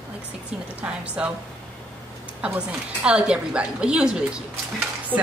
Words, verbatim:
like sixteen at the time, so I wasn't, I liked everybody, but he was really cute. So